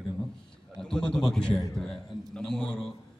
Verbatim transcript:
ತುಂಬ ತುಂಬ ಖುಷಿ ಆಯಿತು. ನಮ್ಮವರು